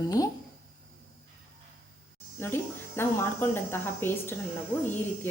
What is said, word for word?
ನೋಡಿ, ನಾವು ಮಾಡ್ಕೊಂಡಂತಹ ಪೇಸ್ಟನ್ನು ನಾವು ಈ ರೀತಿ